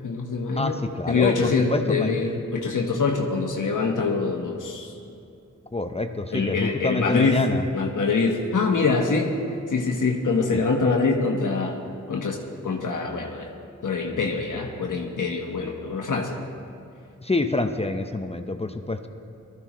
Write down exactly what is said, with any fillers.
Ah, sí, en claro, por mil ochocientos, supuesto, Mike. eh, ochocientos ocho, cuando se levantan los, los- Correcto, sí, el, que el- el justamente Madrid, mañana. Ma- Madrid. Ah, mira, sí, sí, sí, sí, cuando se levanta Madrid contra, contra, contra, bueno, eh, no era el Imperio ya, o era Imperio, bueno, contra Francia. Sí, Francia en ese momento, por supuesto.